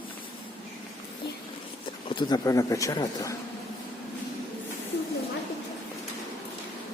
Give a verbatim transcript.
Отут, напевно, печера, то.